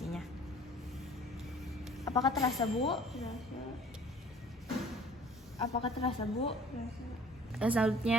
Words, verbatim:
Apakah terasa, Bu? Terasa. Apakah terasa, Bu? Terasa. Salutnya.